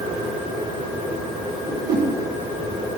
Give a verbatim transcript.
(no speech)